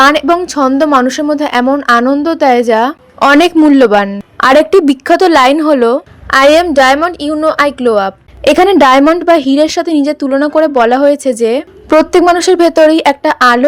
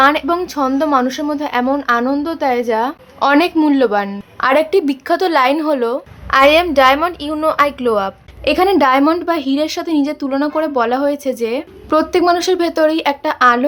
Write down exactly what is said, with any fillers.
গান এবং ছন্দ মানুষের মধ্যে এমন আনন্দ দেয় যা অনেক মূল্যবান। আরেকটি বিখ্যাত লাইন হলো I am diamond you know I glow up. এখানে ডায়মন্ড বা হীরের সাথে নিজের তুলনা করে বলা হয়েছে যে প্রত্যেক মানুষের ভেতরেই একটা আলো